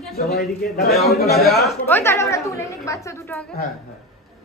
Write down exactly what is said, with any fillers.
সবাই এদিকে দাদা ওই তাহলে ওরা তুলে নিক বাচ্চা দুটো আগে। হ্যাঁ হ্যাঁ